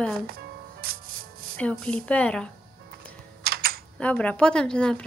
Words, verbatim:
Miał Clippera. Dobra, potem to naprawdę